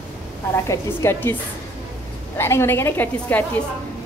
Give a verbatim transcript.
para gadis-gadis. Lek ning ngene kene gadis-gadis.